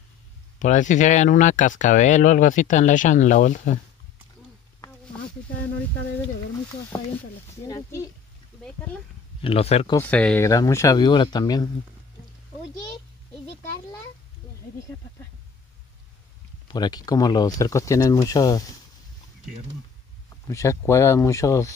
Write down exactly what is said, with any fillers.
Por ahí si se hagan una cascabel o algo así, tan le echan en la bolsa. Ah, sí, también ahorita debe de haber mucho ahí entre las piedras. Aquí, ve, Carla. En los cercos se dan mucha víbora también. Oye, ¿es de Carla? Le dije a papá. Por aquí como los cercos tienen muchos... muchas cuevas, muchos...